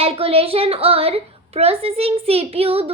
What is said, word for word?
calculation और processing CPU